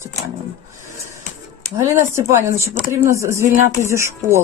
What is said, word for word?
Степанівна. Галина Степанівна, чи потрібно звільняти зі школи?